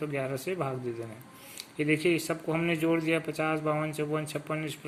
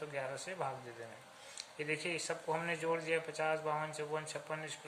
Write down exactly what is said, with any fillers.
तो ग्यारह से भाग दे देना है। ये देखिए इस सबको हमने जोड़ दिया, पचास, बावन, चौवन, छप्पन, इस